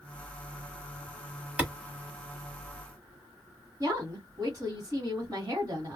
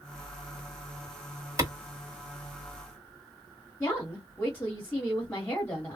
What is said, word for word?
Young, wait till you see me with my hair done up.